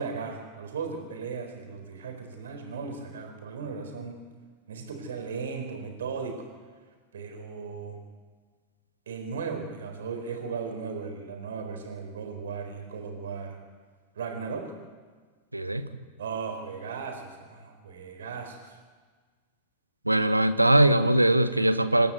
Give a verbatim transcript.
a los juegos de peleas y los de Hack and Slash no les agarro, por alguna razón necesito que sea lento, metódico, pero el nuevo, digamos, he jugado el nuevo, la nueva versión del God of War y God of War Ragnarok. Oh, juegazos, juegazos. Bueno, está, digamos, de los que ya son para